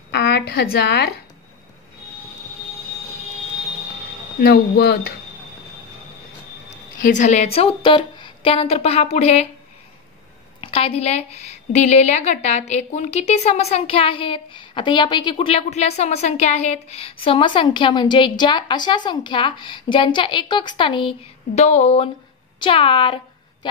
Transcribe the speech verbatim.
आठ हजार नव्वद हे झालं याचं उत्तर. त्यानंतर पहा पुढे काय दिलंय, दिलेल्या गटात एकूण किती समसंख्या आहेत. आता यापैकी कुठल्या कुठल्या समसंख्या आहेत. समसंख्या म्हणजे ज्या अशा संख्या ज्यांच्या एकक स्थानी दोन, चार,